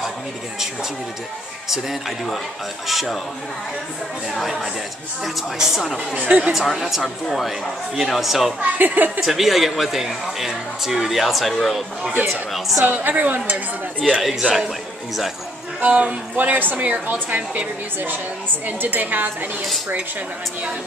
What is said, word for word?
oh, you need to get insurance, you need to do. So then I do a, a, a show, and then my, my dad's, that's my son up there, that's our that's our boy, you know. So to me, I get one thing, and to the outside world, we get yeah. something else. So, so everyone wins in that situation. Yeah, exactly, exactly. Um, what are some of your all-time favorite musicians, and did they have any inspiration on you?